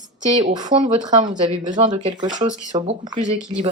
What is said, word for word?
au fond de votre âme, vous avez besoin de quelque chose qui soit beaucoup plus équilibré.